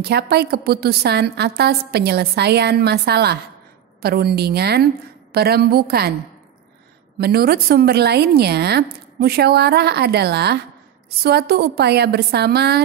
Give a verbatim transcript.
mencapai keputusan atas penyelesaian masalah, perundingan, perembukan. Menurut sumber lainnya, musyawarah adalah suatu upaya bersama